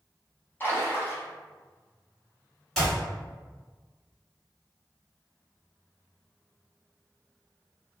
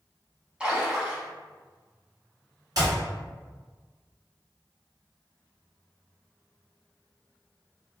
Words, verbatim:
(no speech)